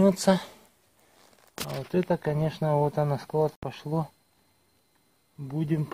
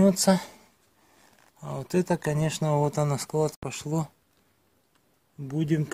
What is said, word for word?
А вот это, конечно, вот оно склад пошло. Будем